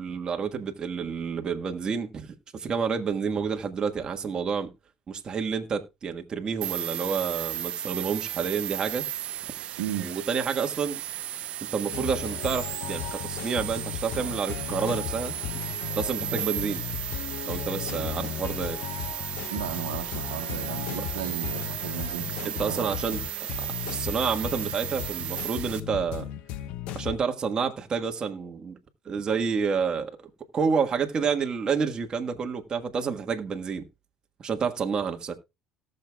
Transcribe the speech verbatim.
العربيات البت... اللي بالبنزين. شوف في كام عربيه بنزين موجوده لحد دلوقتي، يعني حاسس الموضوع مستحيل ان انت ت- يعني ترميهم، ولا اللي هو ما تستخدمهمش حاليا، دي حاجه. امم وتاني حاجه اصلا انت المفروض عشان تعرف يعني كتصنيع بقى، انت عشان تعرف تعمل العربيه الكهرباء نفسها انت اصلا بتحتاج بنزين. لو انت بس عارف الحوار ده يعني. لا انا ما اعرفش الحوار ده، يعني ايه ازاي محتاج بنزين؟ انت اصلا عشان الصناعه عامه بتاعتها، في المفروض ان انت عشان تعرف تصنعها بتحتاج اصلا زي آه، قوه وحاجات كده، يعني الانرجي والكلام ده كله وبتاع، فانت اصلا بتحتاج البنزين عشان تعرف تصنعها نفسها.